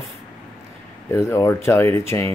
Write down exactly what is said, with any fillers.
or tell you to change